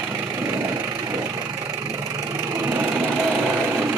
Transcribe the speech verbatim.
(no speech)